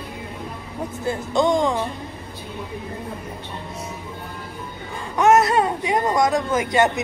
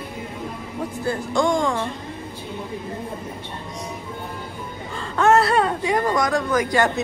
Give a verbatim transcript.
What's this? Oh! Ah! They have a lot of like Japanese